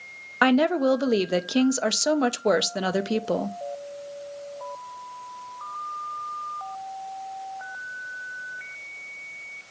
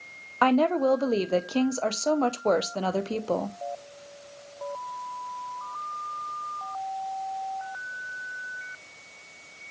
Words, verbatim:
I never will believe that kings are so much worse than other people.